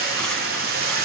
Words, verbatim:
(no speech)